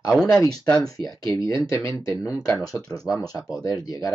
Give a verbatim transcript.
a una distancia que evidentemente nunca nosotros vamos a poder llegar